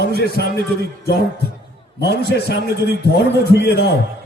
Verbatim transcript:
মানুষের সামনে যদি মানুষের সামনে যদি ধর্ম ঝুলিয়ে দাও